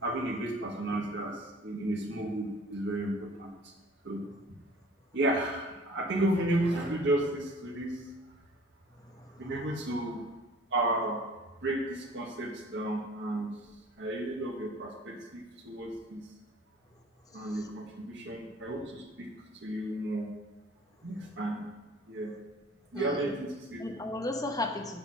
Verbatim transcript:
having a great personality that's in, in a small group is very important. So yeah, I think we've been able to do justice to this, been able to uh, break these concepts down, and I really love your perspective towards this and your contribution. I hope to speak to you more next time. Yeah. Do you have anything to say? I was also happy to